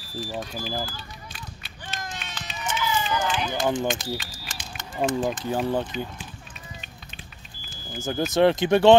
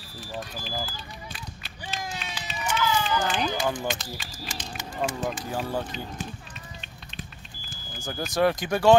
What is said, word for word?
Seagull coming up. Unlucky. Unlucky, unlucky. It's a good serve. Keep it going.